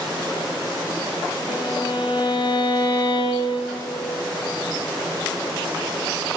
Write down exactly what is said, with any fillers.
(no speech)